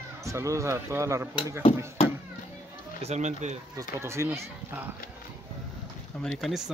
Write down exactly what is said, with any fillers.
Saludos a toda la República Mexicana, especialmente los potosinos, ah, americanistas.